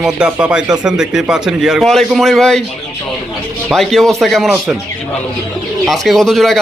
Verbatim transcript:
মধ্যে আপনারা পাইতেছেন, দেখতেই পাচ্ছেন গিয়ার। ওয়ালাইকুম মনির ভাই, ভাই কি অবস্থা, কেমন আছেন? আজকে কত জোড়া